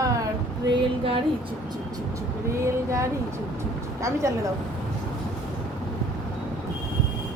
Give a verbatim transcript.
আর রেলগাড়ি ঝুপ ঝুপ ঝুপ ঝুপ রেলগাড়ি ঝুপ ঝুপ ঝুপ আমি চালিয়ে দাও